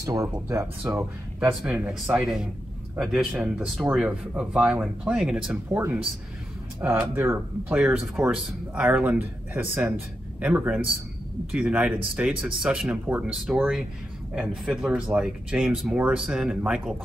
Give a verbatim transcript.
historical depth. So that's been an exciting addition. The story of, of violin playing and its importance. Uh, there are players, of course, Ireland has sent immigrants to the United States. It's such an important story. And fiddlers like James Morrison and Michael